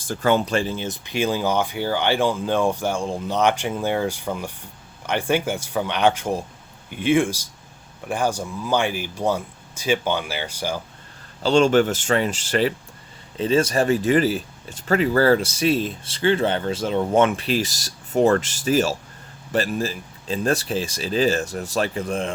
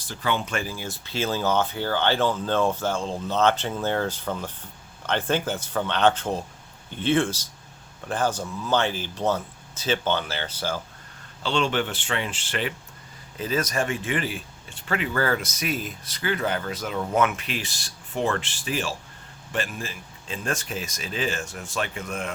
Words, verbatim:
The chrome plating is peeling off here. I don't know if that little notching there is from the, I think that's from actual use, but it has a mighty blunt tip on there, so a little bit of a strange shape. It is heavy duty. It's pretty rare to see screwdrivers that are one piece forged steel, but in, in this case it is. It's like the